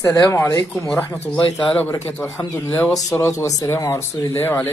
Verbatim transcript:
السلام عليكم ورحمة الله تعالى وبركاته. الحمد لله والصلاة والسلام على رسول الله وعلى